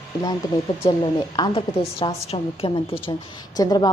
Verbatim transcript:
ఇలాంటి నేపథ్యంలోనే ఆంధ్రప్రదేశ్ రాష్ట్ర ముఖ్యమంత్రి చంద్రబాబు